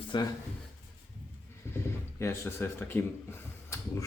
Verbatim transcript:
Jeszcze sobie w takim